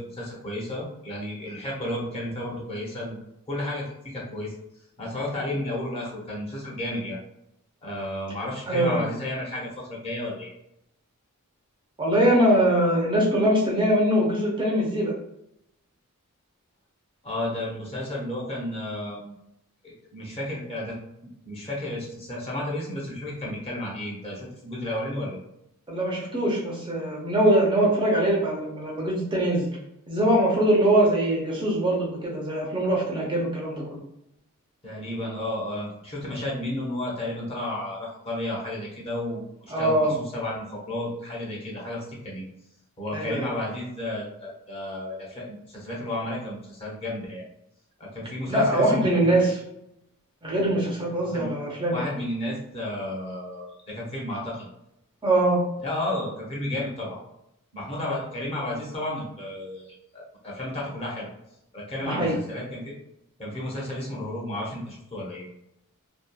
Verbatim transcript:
مسلسل كويسه، يعني الحقبه اللي هو بيتكلم فيها برضه كويسه، كل حاجه فيه كانت كويسه. انا اتفرجت عليه من اوله لاخره، كان مسلسل جامد يعني. آه معرفش كريم عبد ايوه. العزيز هيعمل حاجه الفتره الجايه ولا ايه. والله انا الناس كلها مستنيه منه الجزء الثاني من الزيبق. اه ده المسلسل اللي هو كان آه مش فاكر آه ده مش فاكر س- سمعت الاسم بس مش فاكر كان بيتكلم عن ايه. انت شفت في الجزء الاولاني ولا ايه؟ لا ما شفتوش، بس آه، ناوي ناوي اتفرج عليه بعد لما لما الجزء الثاني ينزل. الزيبق المفروض اللي هو زي جاسوس برضه وكده، زي افلام رأفت الهجان والكلام ده كله. تقريبا اه آه، كنت شفت مشاهد منه ان هو تقريبا طلع راح ايطاليا او حاجه زي كده، واشتغل اه جاسوس تبع المخابرات، حاجه زي كده، حاجه في السكه دي. هو كريم عبد ايوه. العزيز آه، آه، الافلام المسلسلات اللي هو عملها كانت مسلسلات جامده يعني. آه، كان في لا مسلسل واحد من اسمه الناس، غير المسلسلات قصدي واحد على افلام واحد يعني. من الناس آه، ده كان فيلم اعتقد. اه لا اه كان فيلم جامد طبعا. محمود عب... كريم عبد العزيز طبعا ال- الافلام بتاعته كلها حلوه. بتكلم ده عن حقيقي. المسلسلات، كان في كان في مسلسل اسمه الهروب، ما اعرفش انت شفته ولا ايه.